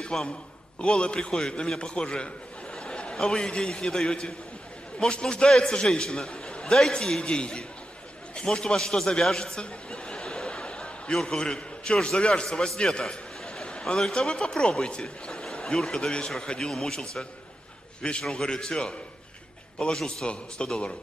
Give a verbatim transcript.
к вам голая приходит, на меня похожая, а вы ей денег не даете. Может, нуждается женщина? Дайте ей деньги. Может, у вас что завяжется? Юрка говорит, что ж завяжется во сне-то? Она говорит, а вы попробуйте. Юрка до вечера ходил, мучился. Вечером говорит, все, положу сто долларов.